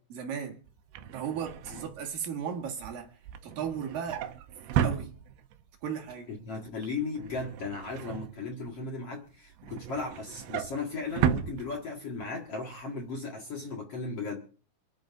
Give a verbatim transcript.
زمان. ده هو بالظبط اساسن واحد بس على تطور بقى قوي في كل حاجه. انت هتخليني بجد، انا عارف لما اتكلمت المكالمه دي معاك ما كنتش بلعب، بس بس انا فعلا ممكن دلوقتي اقفل معاك اروح احمل جزء اساسن وبتكلم بجد.